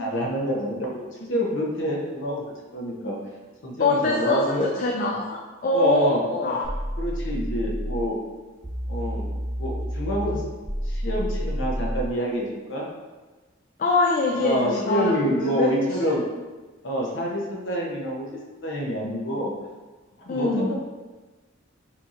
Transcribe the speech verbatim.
잘하는 건 아니고 실제로 그렇게 돌아와서 잘하니까 어, 선택을 됐어. 진짜 잘하고 잘 나왔어. 어어. 어. 그렇지 이제 뭐 어 뭐 중간고사 시험 치는 거 잠깐 이야기해 줄까? 어, 얘기해 어 줘. 나 시험이 뭐 우리처럼 그랬지. 어 사지선다형이나 오지선다형이 아니고 음. 노트북